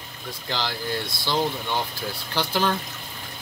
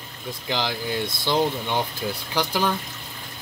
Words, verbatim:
This guy is sold and off to his customer.